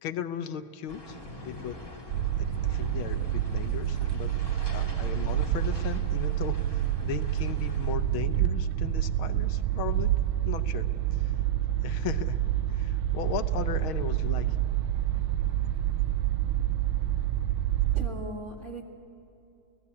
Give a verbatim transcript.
Kangaroos look cute, because like, I think they are a bit dangerous, but uh, I am not afraid of them, even though they can be more dangerous than the spiders, probably. I'm not sure. Well, what other animals do you like? So I like